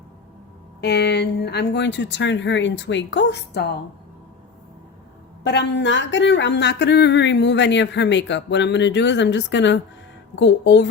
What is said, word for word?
and I'm going to turn her into a ghost doll. But I'm not gonna I'm not gonna remove any of her makeup. What I'm gonna do is I'm just gonna go over